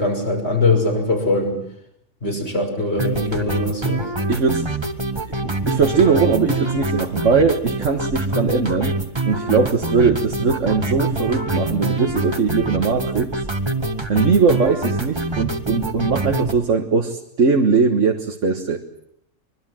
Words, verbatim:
kannst halt andere Sachen verfolgen, Wissenschaften oder Religion oder so. Ich würde ich verstehe warum, aber ich würde es nicht machen, weil ich kann es nicht dran ändern und ich glaube, das, das wird einen so verrückt machen, wenn du wüsstest, okay, ich lebe in der Matrix, dann lieber weiß ich es nicht und, und, und mach einfach sozusagen aus dem Leben jetzt das Beste.